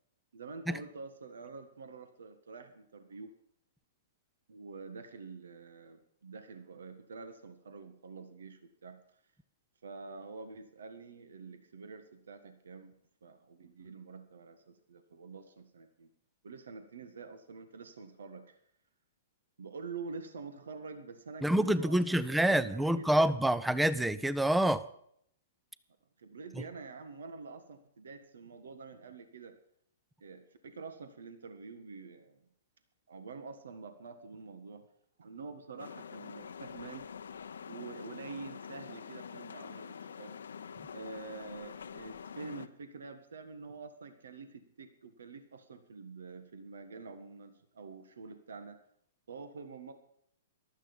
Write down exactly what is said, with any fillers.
زي ما انت ما قلت اصلا، يعني انا مره رحت كنت رايح انترفيو وداخل آه، داخل كنت انا لسه متخرج ومخلص جيش وبتاع. فهو بيسالني الاكسبيرينس بتاعتك كام، ف- وبيديني المرتب على اساس كده، فبقول له اصلا سنتين. بيقول لي سنتين ازاي اصلا وانت لسه متخرج؟ بقول له لسه متخرج بس انا ده ممكن تكون كخبره. شغال ورك اب او حاجات زي كده، اه. خبرتي انا يا عم، وانا اللي اصلا كنت دايس في الموضوع ده من قبل كده. الفكره اصلا في الانترفيو بي- عقبال ما اصلا ما اقنعت بالموضوع، ان هو بصراحه كان فهمان وقليل سهل كده في المعامله. آه، فهم الفكره بسبب ان هو اصلا كان ليه في التك، وكان ليه اصلا في الب- في المجال عموما او الشغل بتاعنا. فهو فهم